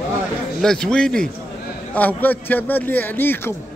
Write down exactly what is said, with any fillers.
لزويني اهو قد تملي عليكم.